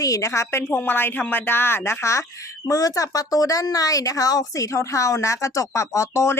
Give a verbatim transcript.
สี่นะคะเป็นพวงมาลัยธรรมดานะคะมือจับประตูด้านในนะคะออกสีเทาๆนะกระจกปรับออโต้